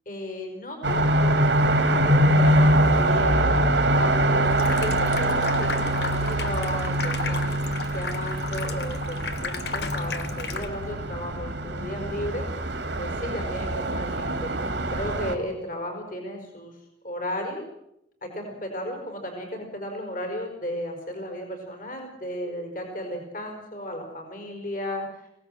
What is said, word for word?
Eh, no, porque eh, questa cosa che mi capita de que me están llamando eh, de mi tiempo para seguir hablando del trabajo en tus días libres, pues sí, también es conveniente. Creo que el trabajo tiene sus horarios, hay que respetarlos, como también hay que respetar los horarios de hacer la vida personal, de dedicarte al descanso, a la familia,